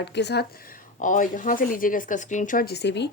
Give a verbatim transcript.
के साथ और यहाँ से लीजिएगा इसका स्क्रीनशॉट जिसे भी